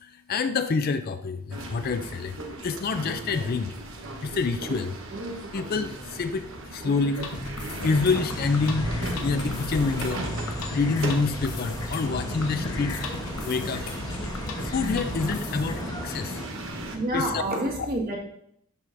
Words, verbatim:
And the filter coffee, like what I'd say, like it's not just a drink, it's a ritual. People sip it slowly, usually standing near the kitchen window, reading the newspaper or watching the streets wake up. Food here isn't about excess. Yeah, It's about obviously that.